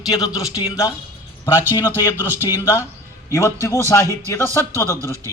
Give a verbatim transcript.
ಸಾಹಿತ್ಯದ ದೃಷ್ಟಿಯಿಂದ, ಪ್ರಾಚೀನತೆಯ ದೃಷ್ಟಿಯಿಂದ, ಇವತ್ತಿಗೂ ಸಾಹಿತ್ಯದ ಸತ್ವದ ದೃಷ್ಟಿ